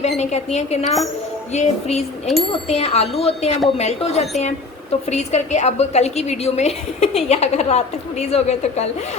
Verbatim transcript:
बहनें कहती हैं कि ना ये फ्रीज़ नहीं होते हैं, आलू होते हैं वो मेल्ट हो जाते हैं, तो फ्रीज़ करके अब कल की वीडियो में या अगर रात तक फ्रीज़ हो गए तो कल